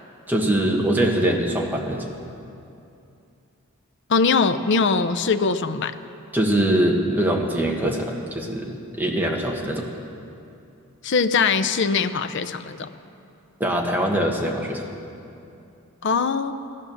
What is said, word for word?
就是我之前是练双板那种。哦，你有你有试过双板？就是那种体验课程，就是一一两个小时那种。是在室内滑雪场那种？对啊，台湾的室内滑雪场。哦，